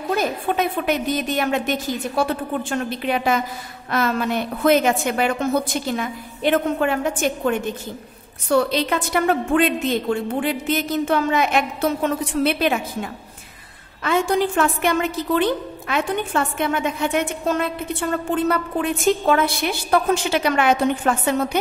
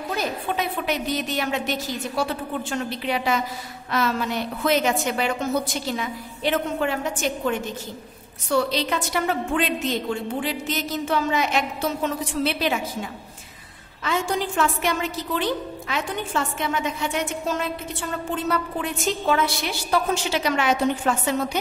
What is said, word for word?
করে ফোটায় ফোটায় দিয়ে দিয়ে আমরা দেখি যে কতটুকুর জন্য বিক্রিয়াটা মানে হয়ে গেছে বা এরকম হচ্ছে কিনা, এরকম করে আমরা চেক করে দেখি। সো এই কাজটা আমরা বুলেট দিয়ে করি। বুলেট দিয়ে কিন্তু আমরা একদম কোনো কিছু মেপে রাখি না। আয়তনিক ফ্লাস্কে আমরা কি করি, আয়তনিক ফ্লাস্কে আমরা দেখা যায় যে কোনো একটা কিছু আমরা পরিমাপ করেছি, করা শেষ, তখন সেটাকে আমরা আয়তনিক ফ্লাস্কের মধ্যে